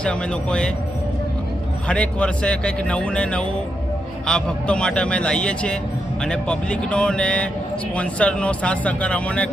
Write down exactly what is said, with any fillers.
અમે લોકોએ હરેક વર્ષે કંઈક નવું ને નવું આ ભક્તો માટે અમે લાવીએ છીએ અને પબ્લિકનો ને સ્પોન્સરનો સાથ સહકાર અમને